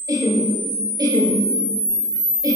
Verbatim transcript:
(no speech)